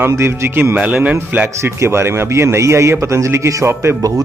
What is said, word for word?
रामदेव जी की melon and flax seed के बारे में। अब ये नई आई है पतंजलि की शॉप पे, बहुत